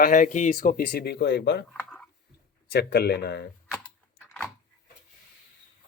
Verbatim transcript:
है कि इसको पीसीबी को एक बार चेक कर लेना है।